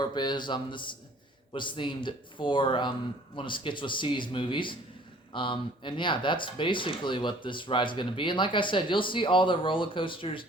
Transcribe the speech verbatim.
is. Um, this was themed for um, one of Skits with C's movies. Um, and yeah, that's basically what this ride's going to be. And like I said, you'll see all the roller coasters